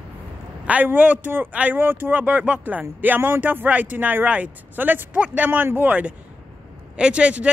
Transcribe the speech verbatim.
I wrote to I wrote to Robert Buckland the amount of writing I write. So let's put them on board. H H J